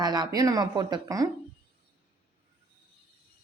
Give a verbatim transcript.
மசாலாவையும் நம்ம போட்டுக்கணும்.